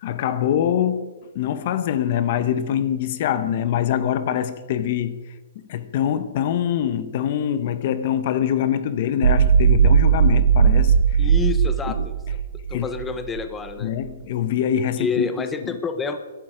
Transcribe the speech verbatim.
acabou não fazendo, né? Mas ele foi indiciado, né? Mas agora parece que teve é tão tão tão como é que é tão fazendo julgamento dele, né? Acho que teve até um julgamento, parece. Isso, exato. Estão fazendo o julgamento dele agora, né? É, eu vi aí recentemente. E, mas ele teve problema.